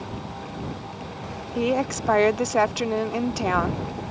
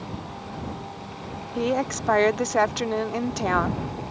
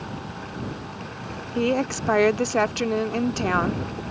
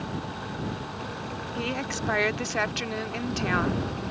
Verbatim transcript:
He expired this afternoon in town.